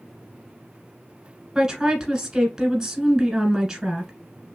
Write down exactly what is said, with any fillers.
If I tried to escape, they would soon be on my track.